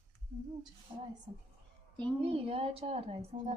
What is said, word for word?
Tinha raisan. Tinha raisan.